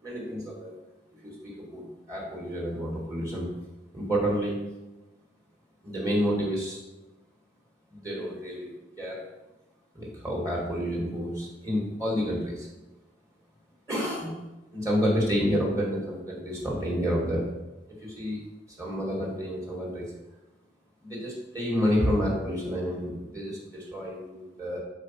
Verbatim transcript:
Many things are there. If you speak about air pollution and water pollution, importantly, the main motive is they don't really care like how air pollution goes in all the countries. In some countries taking care of them, in some countries not taking care of them. If you see some other country in some countries, they just taking money from air pollution. I mean, they just destroying the